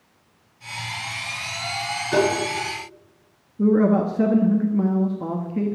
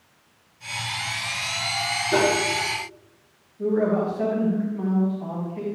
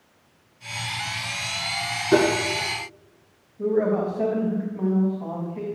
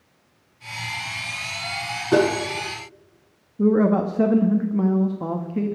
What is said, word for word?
We were about seven hundred miles off Cape